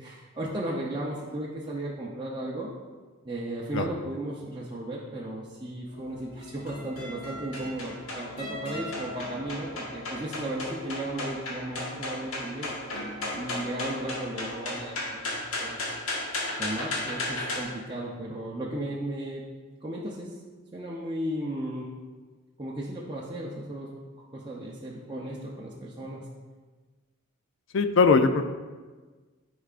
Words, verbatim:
Ahorita lo arreglamos, tuve que salir a comprar algo, eh, al final Claro. lo pudimos resolver, pero sí fue una situación bastante bastante incómoda, ah, tanto para ellos como para mí, ¿no? Porque, pues, yo sí, la verdad es que ya no ya no no había entendido, y llegar a un lugar donde no haya tomar es es complicado, pero lo que me me comentas es suena muy, mm, como que sí lo puedo hacer, o sea, solo es cosa de ser honesto con las personas. Sí, claro, yo creo